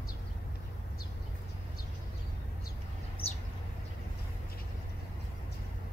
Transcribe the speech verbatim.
(no speech)